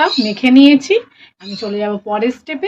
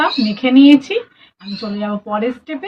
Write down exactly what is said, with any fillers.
মেখে নিয়েছি, আমি চলে যাব পরের স্টেপে।